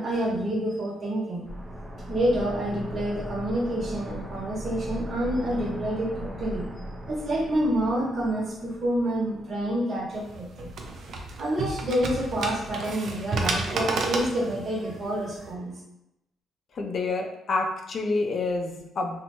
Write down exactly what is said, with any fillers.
I agree before thinking. Later, I replay the communication and conversation and I regret it totally. It's like my mouth comments before my brain catches up with it. I wish there was a pause button in real life that at least a better default response. There actually is a